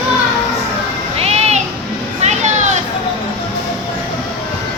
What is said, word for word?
Hey, mayos!